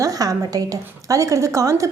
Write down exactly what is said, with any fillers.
Haematite. அதுக்கடுத்து காந்த